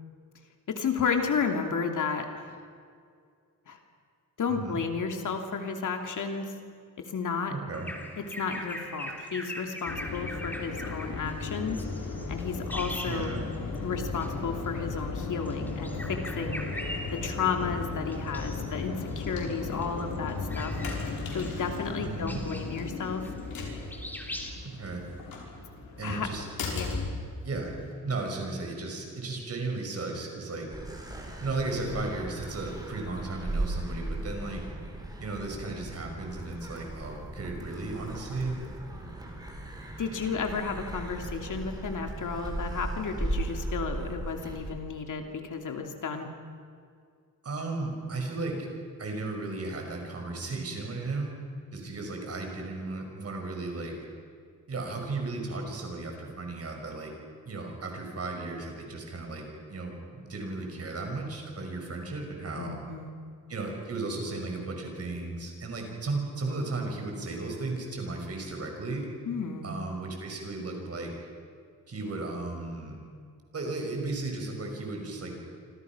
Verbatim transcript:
It's important to remember that don't blame yourself for his actions. It's not it's not your fault. He's responsible for his own actions, and he's also responsible for his own healing and fixing the traumas that he has, the insecurities, all of that stuff. So definitely don't blame yourself. Okay. And it just, yeah. No, I was gonna say it just it just genuinely sucks because like you know, like I said, five years, that's a pretty long time to know somebody, but then like, you know, this kind of just happens and it's like, oh, could it really, honestly? Did you ever have a conversation with him after all of that happened, or did you just feel it, it wasn't even needed because it was done? Um, I feel like I never really had that conversation with him, just because like I didn't want to really like, you know, how can you really talk to somebody after finding out that like, you know, after five years that they just kind of like, you know, didn't really care that much about your friendship and how, you know, he was also saying like a bunch of things and like some some of the time he would say those things to my face directly, Mm. um, which basically looked like he would um like like it basically just looked like he would just like